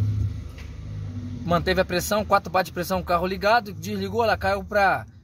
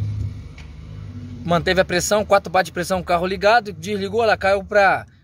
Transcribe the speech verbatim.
Manteve a pressão, quatro bares de pressão, o carro ligado, desligou, ela caiu para